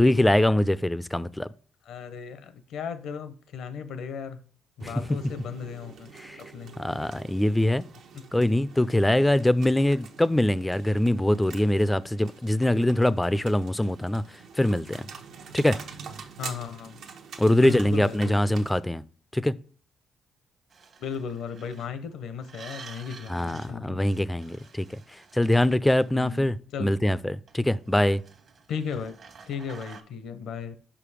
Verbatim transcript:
तू ही खिलाएगा मुझे फिर इसका मतलब। अरे यार क्या करूं, खिलाना ही पड़ेगा यार, बातों से बंध गया हूँ मैं अपने। हाँ ये भी है। कोई नहीं, तू खिलाएगा जब मिलेंगे। कब मिलेंगे यार, गर्मी बहुत हो रही है मेरे हिसाब से। जब जिस दिन अगले दिन थोड़ा बारिश वाला मौसम होता है ना, फिर मिलते हैं, ठीक है। हाँ हाँ हाँ। और उधर ही चलेंगे बिल्कुल अपने जहाँ से हम खाते हैं, ठीक है। बिल्कुल, और भाई वहाँ के तो फेमस है यार, वहीं की खिलाना किसी ने हाँ भी। वहीं के खाएंगे, ठीक है। चल ध्यान रखिए यार अपना, फिर चल, मिलते हैं फिर, ठीक है, बाय। ठीक है भाई, ठीक है भाई, ठीक है, बाय।